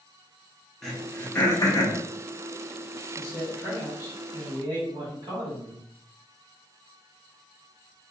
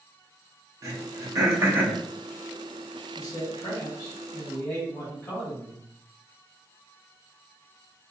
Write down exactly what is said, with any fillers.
He said perhaps, you know, we ate what he caught in them.